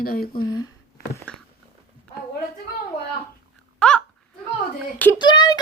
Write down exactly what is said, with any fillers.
이거는. 아 원래 뜨거운 거야. 어? 뜨거워도 돼. 귀뚜라미가